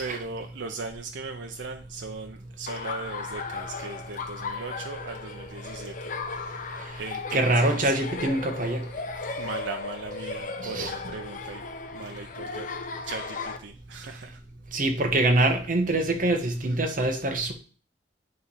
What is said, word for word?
Pero los años que me muestran son, son la de dos décadas, que es del dos mil ocho al dos mil diecisiete. Entonces, qué raro, ChatGPT nunca falla. Mala, mala mía por esa pregunta, mala y por ChatGPT. Sí, porque ganar en tres décadas distintas ha de estar súper